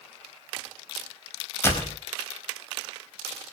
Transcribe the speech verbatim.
(no speech)